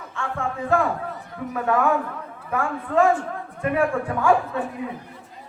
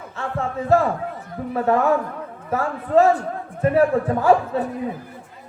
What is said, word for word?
Asatiza, Dumadan, Dan Suan, Jamiat al-Jamaat al-Muslimin.